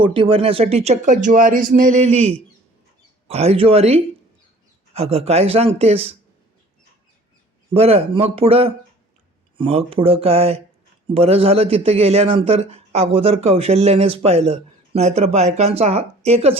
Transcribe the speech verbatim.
पोटी भरण्यासाठी चक्क ज्वारीच नेलेली. काय ज्वारी? अगं काय सांगतेस? बरं मग पुढं? मग पुढं काय? बरं झालं तिथं गेल्यानंतर अगोदर कौशल्यानेच पाहिलं, नाहीतर बायकांचा हा एकच